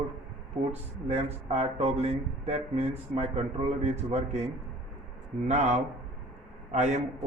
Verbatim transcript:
puts lamps are toggling. That means my controller is working. Now I am